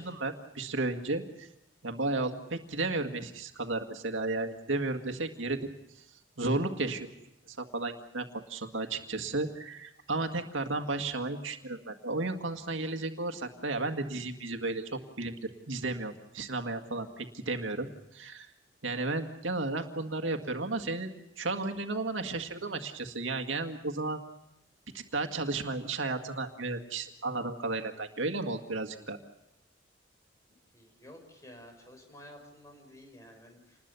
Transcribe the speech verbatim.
Ben bir süre önce. Yani bayağı pek gidemiyorum eskisi kadar mesela, yani gidemiyorum desek yeridir. Zorluk yaşıyorum fitness'a falan gitme konusunda açıkçası. Ama tekrardan başlamayı düşünüyorum ben de. Oyun konusuna gelecek olursak da, ya ben de dizi bizi böyle çok bilimdir izlemiyorum. Sinemaya falan pek gidemiyorum. Yani ben genel olarak bunları yapıyorum ama senin şu an oyun oynamamana şaşırdım açıkçası. Yani genel o zaman bir tık daha çalışmayı, iş hayatına yönelmişsin anladığım kadarıyla kanka. Öyle mi oldu birazcık da? Yok ya, çalışma hayatından değil yani. Ben